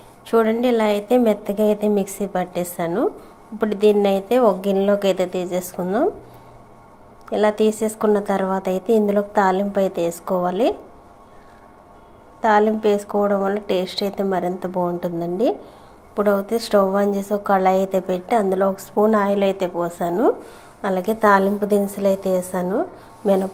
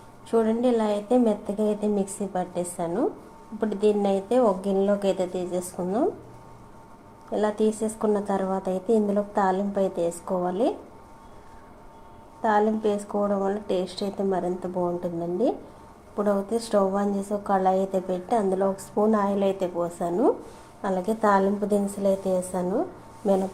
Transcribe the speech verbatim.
చూడండి ఇలా అయితే మెత్తగా అయితే మిక్సీ పట్టేస్తాను. ఇప్పుడు దీన్ని అయితే ఒక గిన్నెలోకి అయితే తీసేసుకుందాం. ఇలా తీసేసుకున్న తర్వాత అయితే ఇందులోకి తాలింపు అయితే వేసుకోవాలి. తాలింపు వేసుకోవడం వల్ల టేస్ట్ అయితే మరింత బాగుంటుందండి. ఇప్పుడు అయితే స్టవ్ ఆన్ చేసి ఒక కళాయి అయితే పెట్టి అందులో ఒక స్పూన్ ఆయిల్ అయితే పోసాను. అలాగే తాలింపు దినుసులు అయితే వేసాను. మినప